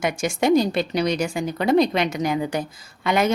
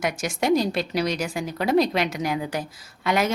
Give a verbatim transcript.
Touch చేస్తే నేను పెట్టిన వీడియోస్ అన్నీ కూడా మీకు వెంటనే అందుతాయి. అలాగే